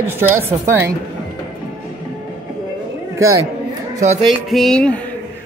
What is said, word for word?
Register, that's the thing. Okay, so it's eighteen.